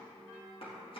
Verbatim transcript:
(no speech)